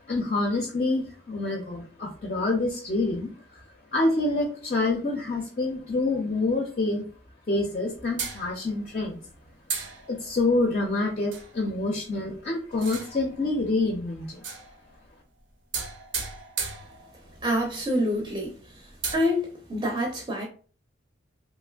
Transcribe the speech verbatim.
And honestly, oh my god, after all this reading, I feel like childhood has been through more fa- phases than fashion trends. It's so dramatic, emotional, and constantly reinvented. Absolutely. And that's why